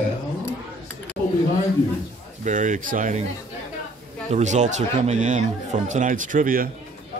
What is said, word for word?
Behind you. Very exciting. The results are coming in from tonight's trivia.